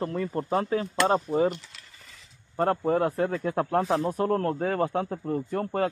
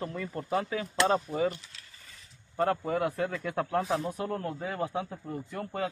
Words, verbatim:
aspecto muy importante para poder, para poder hacer de que esta planta no solo nos dé bastante producción, pueda